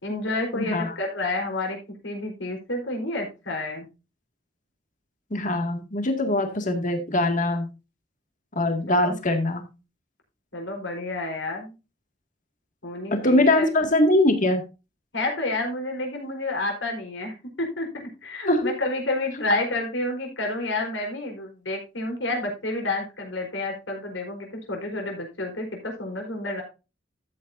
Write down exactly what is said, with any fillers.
Enjoy कोई अगर हाँ कर रहा है हमारे किसी भी चीज से तो ये अच्छा है। हाँ, मुझे तो बहुत पसंद है गाना और चलो। डांस करना। चलो बढ़िया है यार। होनी और तुम्हें चाहिए डांस वैसे। पसंद नहीं है क्या? है तो यार मुझे, लेकिन मुझे आता नहीं है। मैं कभी कभी ट्राई करती हूँ कि करूँ यार, मैं भी देखती हूँ कि यार बच्चे भी डांस कर लेते हैं आजकल, तो देखो कितने छोटे छोटे बच्चे होते हैं, कितना सुंदर सुंदर